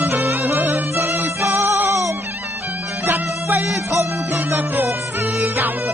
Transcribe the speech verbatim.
四方，日飛沖天啊，國事有。